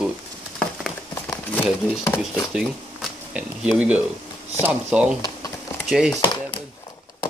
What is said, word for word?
we have this useless thing, and here we go, Samsung J seven